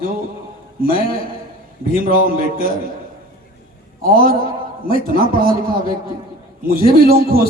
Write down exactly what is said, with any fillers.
जो मैं भीमराव अम्बेडकर और मैं इतना पढ़ा लिखा व्यक्ति, मुझे भी लोग खोज